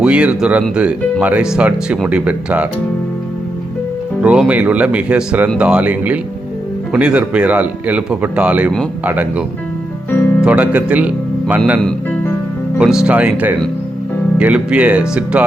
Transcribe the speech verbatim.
உயிர் துறந்து மறைசாட்சி முடிபெற்றார். ரோமையில் உள்ள மிக சிறந்த ஆலயங்களில் புனிதர் பெயரால் எழுப்பப்பட்ட ஆலயமும் அடங்கும். தொடக்கத்தில் மன்னன் கொன்ஸ்டான்டைன் எழுப்பிய சிற்றா